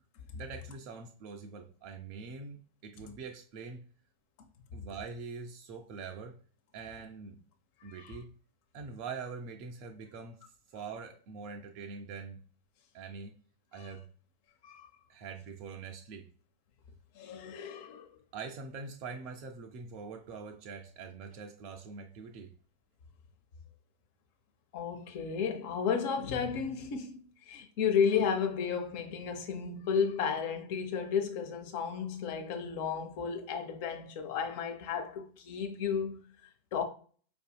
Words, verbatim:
That actually sounds plausible. I mean, it would be explained why he is so clever and witty, and why our meetings have become far more entertaining than any I have had before, honestly. I sometimes find myself looking forward to our chats as much as classroom activity. Okay, hours of chatting. You really have a way of making a simple parent teacher discussion sounds like a long, full adventure. I might have to keep you talking